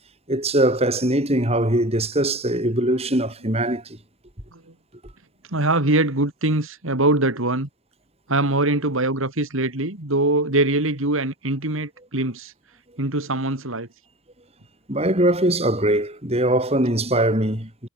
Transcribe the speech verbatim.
It's uh, fascinating how he discussed the evolution of humanity. I have heard good things about that one. I am more into biographies lately, though they really give an intimate glimpse into someone's life. Biographies are great, they often inspire me.